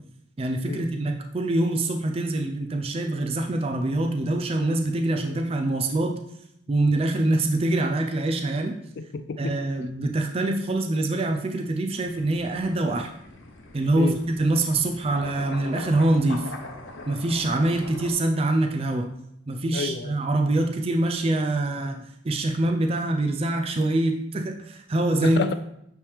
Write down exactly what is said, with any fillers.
يعني فكرة إنك كل يوم الصبح تنزل أنت مش شايف غير زحمة عربيات ودوشة والناس بتجري عشان تلحق المواصلات، ومن الآخر الناس بتجري على أكل عيشها يعني. آه، بتختلف خالص بالنسبة لي عن فكرة الريف، شايف إن هي أهدى وأحلى. اللي هو مم. فكرة إن أصحى الصبح على من الآخر هوا نضيف، مفيش عماير كتير سد عنك الهوا، مفيش ايوه. عربيات كتير ماشية، الشكمان بتاعها بيرزعك شوية هوا زي